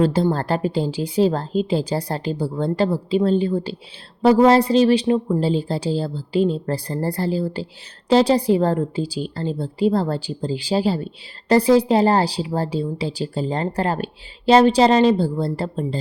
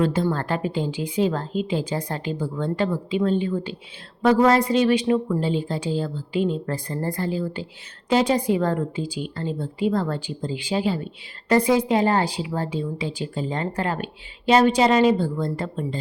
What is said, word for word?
वृद्ध मातापित्यांची सेवा ही त्याच्यासाठी भगवंत भक्ती म्हणली होती. भगवान श्री विष्णू पुंडलिकाच्या या भक्तीने प्रसन्न झाले होते. त्याच्या सेवा वृत्तीची आणि भक्तिभावाची परीक्षा घ्यावी, तसेच त्याला आशीर्वाद देऊन त्याचे कल्याण करावे या विचाराने भगवंत पंढरी